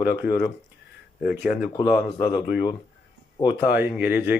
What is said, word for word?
bırakıyorum. Kendi kulağınızla da duyun. O tayin gelecek.